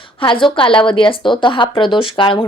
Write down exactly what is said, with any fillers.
हा जो कालावधी असतो तो हा प्रदोष काळ